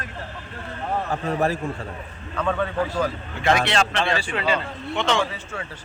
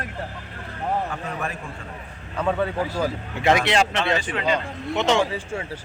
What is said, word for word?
আপনার বাড়ি কোনখানে? আমার বাড়ি বর্ধমান। গাড়ি কি আপনার রেস্টুরেন্টে? কত রেস্টুরেন্টে